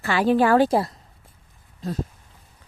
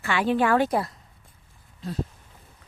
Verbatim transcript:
ขายาวๆเลยจ้ะ